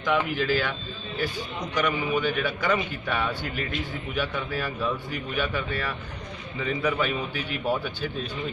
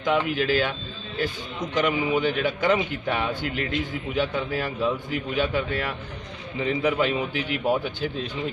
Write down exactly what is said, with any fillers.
ਤਾਂ ਵੀ ਜਿਹੜੇ ਆ ਇਸ ਕੁਕਰਮ ਨੂੰ ਉਹਨੇ ਜਿਹੜਾ ਕਰਮ ਕੀਤਾ। ਅਸੀਂ ਲੇਡੀਜ਼ ਦੀ ਪੂਜਾ ਕਰਦੇ ਹਾਂ, ਗਰਲਸ ਦੀ ਪੂਜਾ ਕਰਦੇ ਹਾਂ। ਨਰਿੰਦਰ ਭਾਈ ਮੋਦੀ ਜੀ ਬਹੁਤ ਅੱਛੇ ਦੇਸ਼ ਨੂੰ